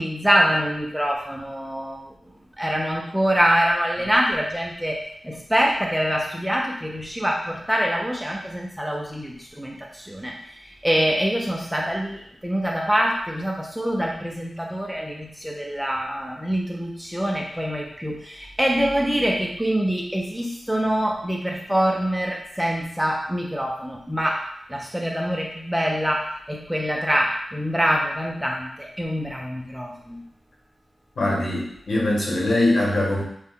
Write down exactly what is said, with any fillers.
utilizzavano il microfono, erano ancora erano allenati, era gente esperta che aveva studiato e che riusciva a portare la voce anche senza l'ausilio di strumentazione. E, e io sono stata lì tenuta da parte, usata solo dal presentatore all'inizio della nell'introduzione e poi mai più. E devo dire che quindi esistono dei performer senza microfono, ma la storia d'amore più bella è quella tra un bravo cantante e un bravo microfono. Guardi, io penso che lei abbia